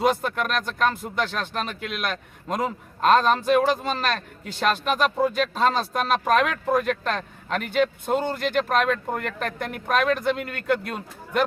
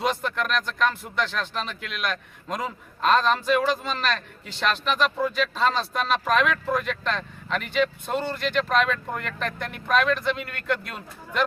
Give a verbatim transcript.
उद्ध्वस्त करण्याचं काम सुद्धा शासनानं केलेलं आहे। म्हणून आज आमचं एवढंच म्हणणं आहे की शासनाचा प्रोजेक्ट हा नसताना प्रायव्हेट प्रोजेक्ट आहे आणि जे सौर ऊर्जेचे प्रायव्हेट प्रोजेक्ट आहेत त्यांनी प्रायव्हेट जमीन विकत घेऊन जर